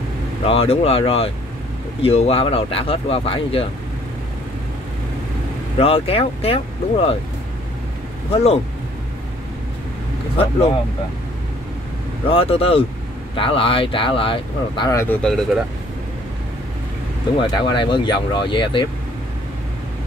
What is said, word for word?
Rồi đúng rồi rồi. Vừa qua bắt đầu trả hết qua phải như chưa? Rồi kéo kéo đúng rồi. Hết luôn. Hết luôn. Rồi từ từ trả lại trả lại bắt đầu trả lại từ từ được rồi đó. Đúng rồi, trả qua đây mới một vòng rồi vậy là tiếp.